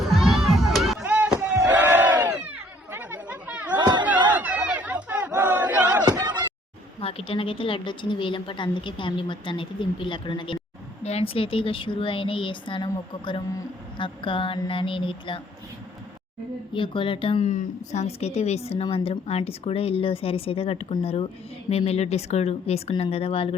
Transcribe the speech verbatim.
మా కిట్టనకైతే లడ్డు వచ్చింది వేలం పాటు, అందుకే ఫ్యామిలీ మొత్తాన్ని అయితే దింపిల్లు అక్కడ ఉన్న డ్యాన్స్లు అయితే ఇక షురు అయినాయి. వేస్తాను ఒక్కొక్కరం అక్క అన్న నేను ఇట్లా ఇక కోలాటం సాంగ్స్కి అయితే వేస్తున్నాం అందరం. ఆంటీస్ కూడా ఎల్లో శారీస్ అయితే కట్టుకున్నారు. మేము ఎల్లో డ్రెస్ కూడా వేసుకున్నాం కదా, వాళ్ళు